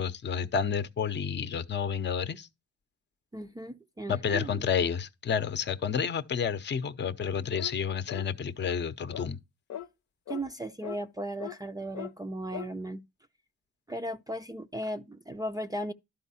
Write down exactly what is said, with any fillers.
los, los de Thunderbolt y los nuevos Vengadores, Ujú, va a pelear ajá. contra ellos. Claro, o sea, contra ellos va a pelear, fijo que va a pelear contra ellos, ellos van a estar en la película de Doctor Doom. Yo no sé si voy a poder dejar de verlo como Iron Man. Pero pues sí, eh, Robert Downey